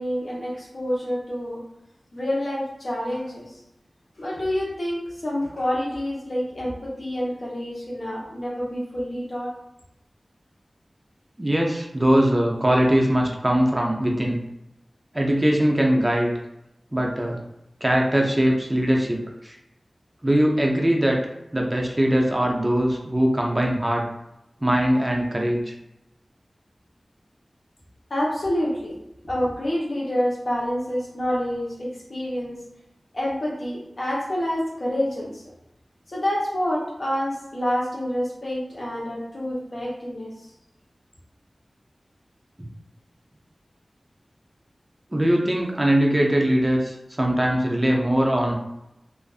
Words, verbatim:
and exposure to real life challenges. But do you think some qualities like empathy and courage can uh, never be fully taught? Yes, those uh, qualities must come from within. Education can guide, but uh, character shapes leadership. Do you agree that the best leaders are those who combine heart, mind, and courage? Absolutely. A great leader balances knowledge, experience, empathy, as well as courage also. So that's what earns lasting respect and a true effectiveness. Do you think uneducated leaders sometimes rely more on